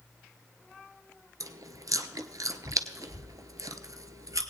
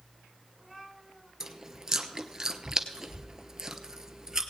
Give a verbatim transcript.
(no speech)